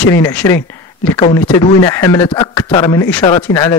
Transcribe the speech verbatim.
عشرين عشرين لكون تدوين حملت أكثر من إشارة على